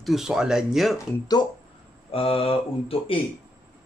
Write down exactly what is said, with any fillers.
Itu soalannya untuk uh, untuk A.